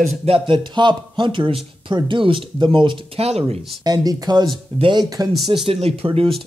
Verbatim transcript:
that the top hunters produced the most calories. And because they consistently produced